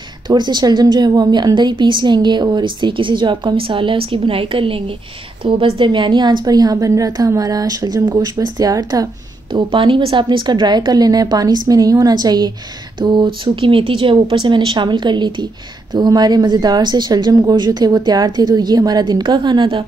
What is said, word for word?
थोड़े से शलजम जो है वो हम अंदर ही पीस लेंगे और इस तरीके से जो आपका मसाला है उसकी बुनाई कर लेंगे। तो बस दरमियानी आंच पर यहाँ बन रहा था हमारा शलजम गोश्त, बस तैयार था। तो पानी बस आपने इसका ड्राई कर लेना है, पानी इसमें नहीं होना चाहिए। तो सूखी मेथी जो है ऊपर से मैंने शामिल कर ली थी। तो हमारे मज़ेदार से शलजम गोश्त जो थे वो तैयार थे। तो ये हमारा दिन का खाना था।